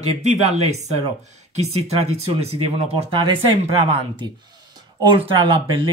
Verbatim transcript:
che vive all'estero, queste tradizioni si devono portare sempre avanti, oltre alla bellezza.